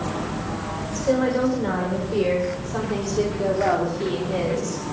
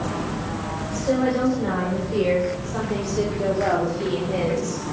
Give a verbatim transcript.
Still, I don't deny the fear some things didn't go well with he and his.